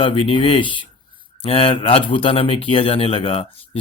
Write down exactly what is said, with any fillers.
विनिवेश राजपूताना में किया जाने लगा।